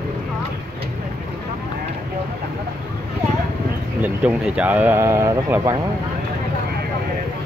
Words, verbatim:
Nhìn chung thì chợ rất là vắng.